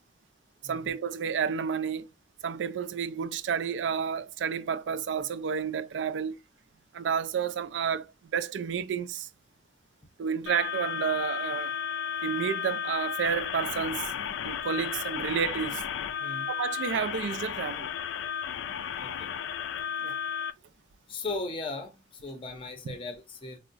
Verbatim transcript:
Some peoples we earn money, some peoples we good study uh, study purpose also going the travel, and also some uh, best meetings to interact and uh, uh, we meet the uh, fair persons and colleagues and relatives. How Hmm. much we have to use the travel? Okay. Yeah. So yeah, so by my side, I would say